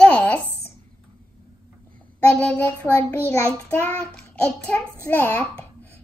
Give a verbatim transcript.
this, but then it would be like that. It could flip,